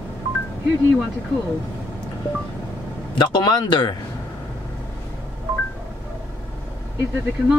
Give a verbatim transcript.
Who do you want to call? The commander. Is that the commander?